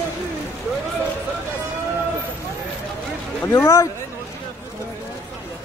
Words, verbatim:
On your right.